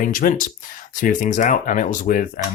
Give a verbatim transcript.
arrangement to move things out, and it was with um,